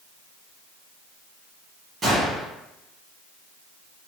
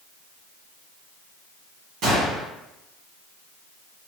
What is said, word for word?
(no speech)